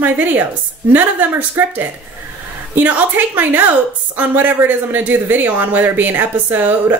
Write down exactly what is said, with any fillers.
my videos. None of them are scripted. You know, I'll take my notes on whatever it is I'm going to do the video on, whether it be an episode